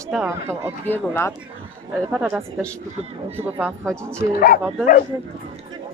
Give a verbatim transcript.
Czytałam to od wielu lat. Parę razy też próbowałam wchodzić do wody.